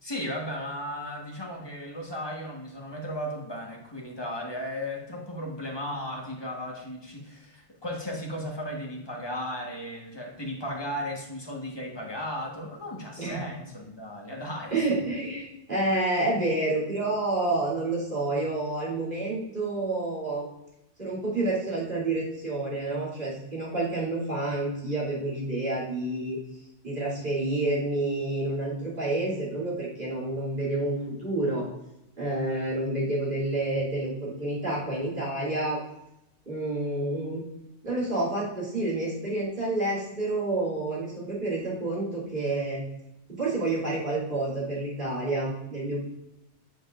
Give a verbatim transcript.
Sì, vabbè, ma diciamo che lo sai, io non mi sono mai trovato bene qui in Italia, è troppo problematica, ci- ci- qualsiasi cosa farai devi pagare, cioè devi pagare sui soldi che hai pagato, non c'ha senso l'Italia, dai, su. Eh, è vero, però non lo so, io al momento sono un po' più verso l'altra direzione, no? Cioè, se fino a qualche anno fa anch'io avevo l'idea di, di trasferirmi in un altro paese proprio perché non, non vedevo un futuro, eh, non vedevo delle, delle opportunità qua in Italia. Mm, non lo so, ho fatto sì le mie esperienze all'estero e mi sono proprio resa conto che forse voglio fare qualcosa per l'Italia, nel mio...